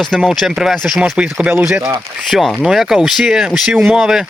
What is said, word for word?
Нема в чим привезти, що можеш поїхати кобилу взяти? Так. Все, ну яка, усі, усі умови